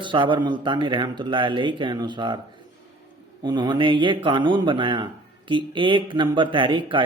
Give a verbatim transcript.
साबर मुल्तानी रहमतुल्लाह अलैहि के अनुसार उन्होंने ये कानून बनाया कि एक नंबर तहरीक का